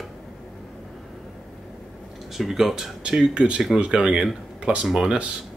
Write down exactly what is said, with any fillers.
So we've got two good signals going in, plus and minus.